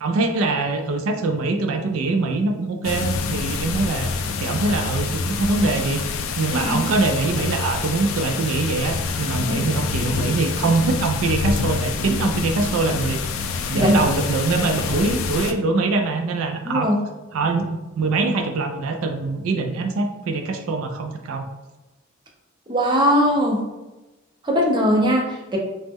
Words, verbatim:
Ổng thấy là, ừ, sát sườn Mỹ, tư bản chủ nghĩa Mỹ nó cũng ok thì em thấy là thì ổng thấy là, ừ, không vấn đề gì. Nhưng mà ổng có đề nghị với Mỹ là, ờ, tôi muốn tư bản chủ nghĩa vậy á, nhưng mà Mỹ thì không chịu, Mỹ thì không thích ông Fidel Castro, tại chính ông Fidel Castro là người dẫn đầu lực lượng để mà đuổi đuổi đuổi Mỹ ra mà, nên là họ họ mười mấy hai chục lần đã từng ý định ám sát Fidel Castro mà không thành công. Wow, hơi bất ngờ nha. Cái